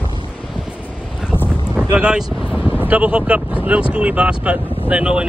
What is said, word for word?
Right guys, double hook up little schoolie bass, but they're nowhere